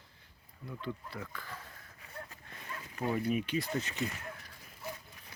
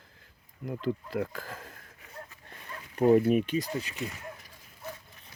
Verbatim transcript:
Ну тут так, по одній кісточці.